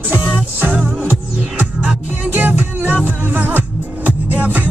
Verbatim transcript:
attention. I can't give you nothing more. If you